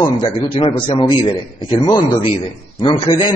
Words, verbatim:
onda che tutti noi possiamo vivere e che il mondo vive, non credendo